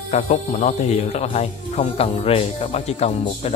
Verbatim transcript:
ca khúc mà nó thể hiện rất là hay, không cần rề, các bác chỉ cần một cái